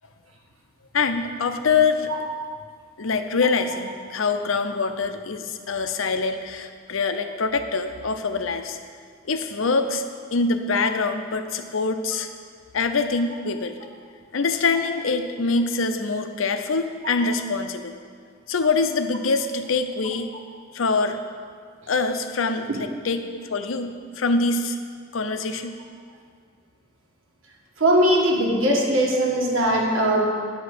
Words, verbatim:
And after like realizing how groundwater is a silent pre- like protector of our lives, if works in the background but supports everything we build, understanding it makes us more careful and responsible. So what is the biggest takeaway for us from like take for you from this conversation? For me, the biggest lesson is that uh,